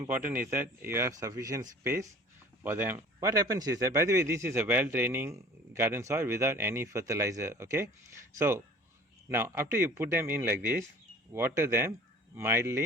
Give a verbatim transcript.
Important is that you have sufficient space for them. What happens is that, by the way, this is a well draining garden soil without any fertilizer. Okay, so now after you put them in like this, water them mildly.